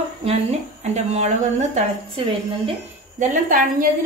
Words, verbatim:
ഞാൻ എൻ്റെ മുളകൊന്ന് തിളച്ച് വരുന്നുണ്ട്. ഇതെല്ലാം തണിഞ്ഞതിന്